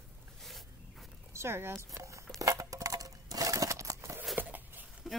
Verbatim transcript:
Sorry, guys.